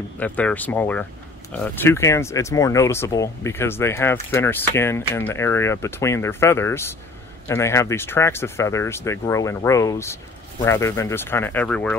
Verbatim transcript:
if they're smaller. Uh, toucans, it's more noticeable because they have thinner skin in the area between their feathers, and they have these tracts of feathers that grow in rows rather than just kind of everywhere.